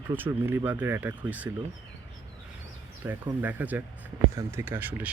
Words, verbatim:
প্রচুর মিলিবাগের অ্যাটাক হয়েছিল। তো এখন দেখা যাক এখান থেকে আসলে